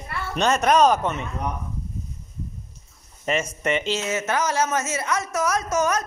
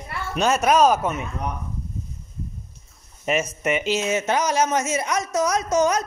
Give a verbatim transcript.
No se traba, va, Comi. No. Este, y traba le vamos a decir alto, alto, alto.